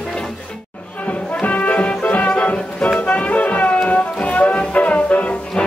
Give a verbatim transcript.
(no speech)